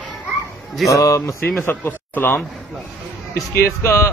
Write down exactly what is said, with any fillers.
जी sir. मसीह में सबको सलाम। इस केस का